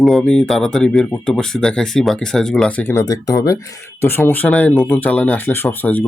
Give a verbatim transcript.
আমি তাড়াতাড়ি বের করতে পারছি দেখাইছি, বাকি সাইজগুলো আছে কিনা দেখতে হবে। তো সমস্যা নাই, নতুন চালানে আসলে সব সাইজগুলো